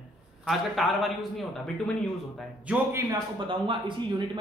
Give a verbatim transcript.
आजकल टार वार यूज नहीं होता, बिटुमेन यूज होता है, जो कि मैं आपको बताऊंगा इसी यूनिट में